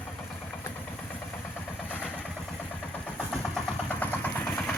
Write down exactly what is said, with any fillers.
(no speech)